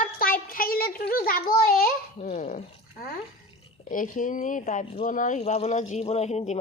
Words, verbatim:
Pipe খাইলে তো যাবই। এইখিনি পাইপ বনাও কিবা বনাও যি বনাও এইখিনি দিম।